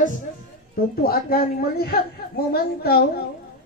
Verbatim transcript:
tentu akan melihat, memantau